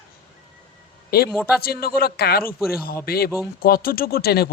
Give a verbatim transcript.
এই মোটা চিহ্নগুলো কার উপরে হবে এবং কতটুকু টেনে